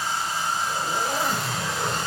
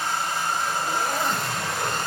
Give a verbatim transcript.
(no speech)